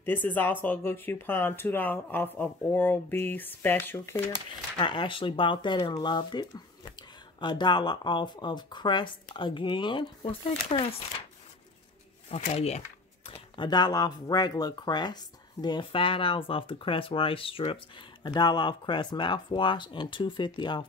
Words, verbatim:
This is also a good coupon, two dollars off of Oral-B Special Care. I actually bought that and loved it. A dollar off of Crest again. What's that, Crest? Okay, yeah. A dollar off regular Crest. Then five dollars off the Crest rice strips. A dollar off Crest mouthwash. And two fifty off